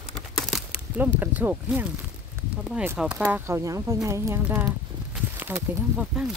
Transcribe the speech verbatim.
ล่มกันโฉกแห้งเขาไม่ให้เขาปลาเขาหยังพ่อใหญ่แห้งดาคอยแต่ยังบ่ฟัง